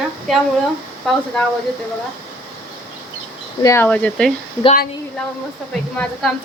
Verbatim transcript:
त्यामुळं पावसाचा आवाज येतोय बघा, लय आवाज येतोय. गाणी लावून मस्त पैकी माझं काम